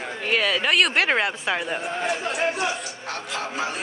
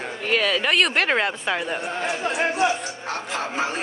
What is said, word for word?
Yeah, no, you been a rap star though.